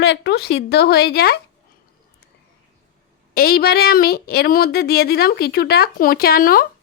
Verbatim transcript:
একটু সিদ্ধ হয়ে যায়। এইবারে আমি এর মধ্যে দিয়ে দিলাম কিছুটা কোঁচানো